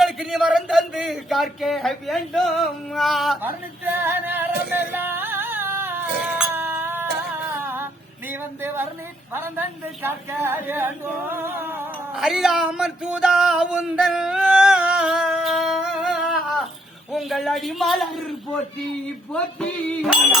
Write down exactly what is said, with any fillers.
நீ வரம் தந்து காக்க வேண்டும் மரணித்த நேரமெல்லாம் நீ வந்து வரணி வரம் தந்து காக்க வேண்டும் அறியாமற் தூதா உந்தன் உங்கள் அடிமலர் போற்றி போற்றி